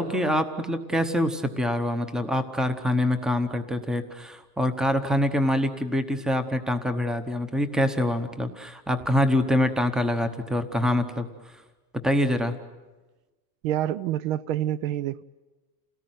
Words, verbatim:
कि आप मतलब कैसे उससे प्यार हुआ, मतलब आप कारखाने में काम करते थे और कारखाने के मालिक की बेटी से आपने टांका भिड़ा दिया, मतलब ये कैसे हुआ? मतलब आप कहाँ जूते में टांका लगाते थे और कहाँ, मतलब बताइए जरा। यार मतलब कहीं ना कहीं देखो,